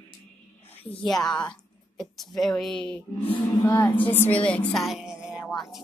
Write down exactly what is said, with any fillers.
Yeah, it's very, uh, it's just really exciting and I want to